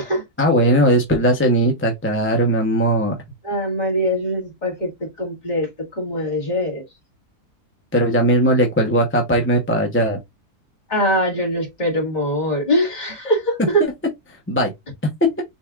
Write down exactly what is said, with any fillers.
Ah, bueno, después la cenita, claro, mi amor. Ah, María, eso es el paquete completo, como debe ser. Pero ya mismo le cuelgo acá para irme para allá. Ah, yo lo espero, amor. Bye.